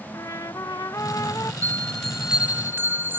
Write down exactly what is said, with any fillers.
(no speech)